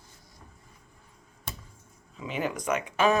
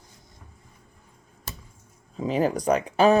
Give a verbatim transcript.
I mean, it was like,